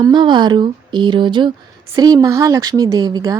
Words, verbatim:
అమ్మవారు ఈరోజు శ్రీ మహాలక్ష్మీదేవిగా